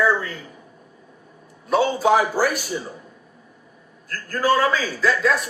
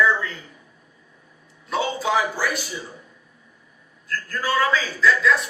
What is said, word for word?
very low vibrational. You, you know what I mean? That that's